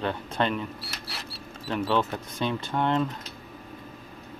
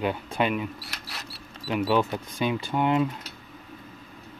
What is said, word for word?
tightening them both at the same time.